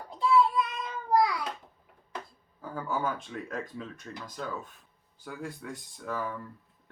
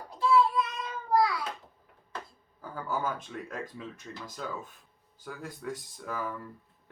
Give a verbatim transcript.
I'm, I'm actually ex-military myself, so this this um,